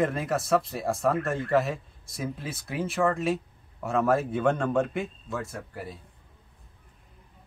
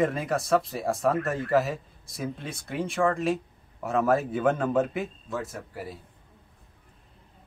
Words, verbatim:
करने का सबसे आसान तरीका है, सिंपली स्क्रीनशॉट लें और हमारे गिवन नंबर पे व्हाट्सएप करें।